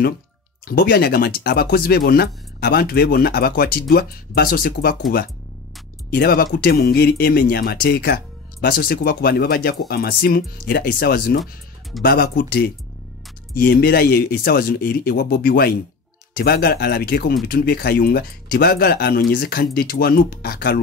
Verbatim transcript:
no Bobi Wine agamba nti abakozi be bonna abantu be bonna abakwatiddwa basose kubakuba era babakute mu ngeri emenya amateeka basose kubakuba ne babajjako amasimu era esawa zino babakute yembera ye esawa zino eri ewa Bobi Wine tebagala alabikireko mu bitundu bye Kayunga tebagala anonyeze candidate wa N U P akalu